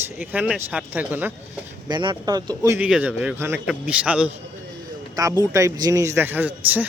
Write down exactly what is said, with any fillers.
এখানে ষাট থাকবে না, ব্যানারটা হয়তো ওই দিকে যাবে। ওখানে একটা বিশাল তাঁবু টাইপ জিনিস দেখা যাচ্ছে।